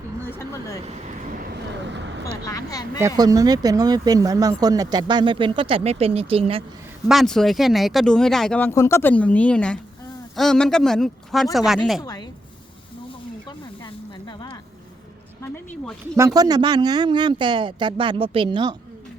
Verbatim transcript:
ฝีมือฉันหมดเลยเออเปิดร้านแทนแม่แต่คนมันไม่เป็นก็ไม่เป็นเหมือนบางคนจัดบ้านไม่เป็นก็จัดไม่เป็นจริงๆนะบ้านสวยแค่ไหนก็ดูไม่ได้ก็บางคนก็เป็นแบบนี้อยู่นะเออเออมันก็เหมือนพรสวรรค์แหละหนูบอกหนูก็เหมือนกันเหมือนแบบว่ามันไม่มีหัวคิดบางคนนะบ้านงามงามแต่จัดบ้านบ่เป็นเนาะ